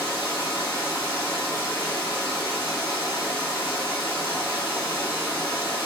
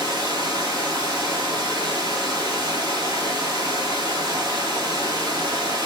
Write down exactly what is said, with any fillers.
(no speech)